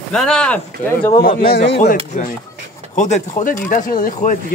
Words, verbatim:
نه نه اینجا بابا بیا خودت بزنی خودت خودت دیدن شده خودت